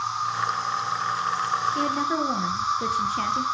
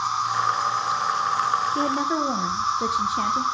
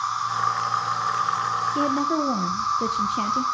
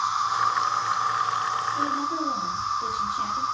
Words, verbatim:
He had never worn such enchanting